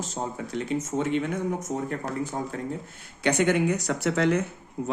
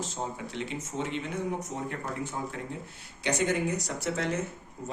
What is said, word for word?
Solve करते हैं, लेकिन फोर गिवन है हम लोग फोर के अकॉर्डिंग सॉल्व करेंगे। कैसे करेंगे, सबसे पहले